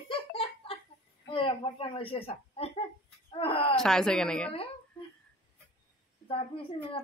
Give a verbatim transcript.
চাইছে কেনেকে